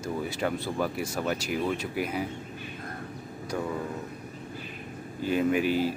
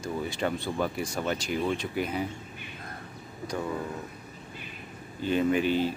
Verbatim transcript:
तो इस टाइम सुबह के सवा छः हो चुके हैं। तो ये मेरी